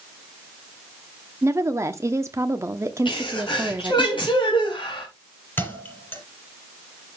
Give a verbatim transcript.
Nevertheless, it is probable that conspicuous colors are...